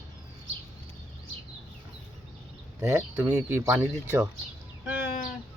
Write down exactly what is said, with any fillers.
তুমি কি পানি দিচ্ছ?